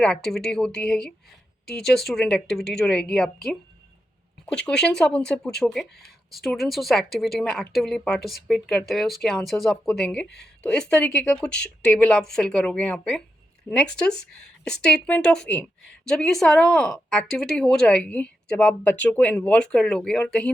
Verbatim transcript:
Activity होती है ये टीचर स्टूडेंट एक्टिविटी जो रहेगी आपकी। कुछ क्वेश्चंस आप उनसे पूछोगे, स्टूडेंट्स उस एक्टिविटी में एक्टिवली पार्टिसिपेट करते हुए उसके आंसर्स आपको देंगे। तो इस तरीके का कुछ टेबल आप फिल करोगे यहाँ पे। Next is statement of M. जब ये सारा एक्टिविटी हो जाएगी, जब आप बच्चों को इन्वॉल्व कर लोगे और कहीं